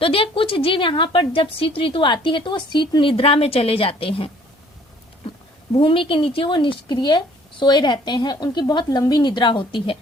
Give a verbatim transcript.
तो देख कुछ जीव यहाँ पर जब शीत ऋतु आती है तो वो शीत निद्रा में चले जाते हैं, भूमि के नीचे वो निष्क्रिय सोए रहते हैं, उनकी बहुत लंबी निद्रा होती है।